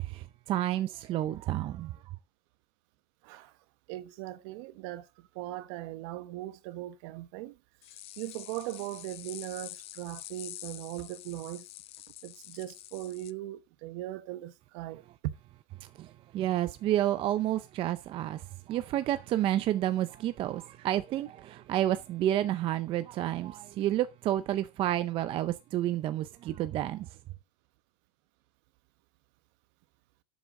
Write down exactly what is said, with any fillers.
Time slowed down. Exactly, that's the part I love most about camping. You forgot about deadliness, traffic, and all that noise. It's just for you, the earth, and the sky. Yes, we'll almost just us. You forgot to mention the mosquitoes. I think I was bitten a hundred times. You looked totally fine while I was doing the mosquito dance.